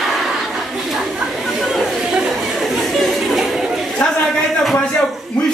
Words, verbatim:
Sasa akaenda kuanzia mwisho.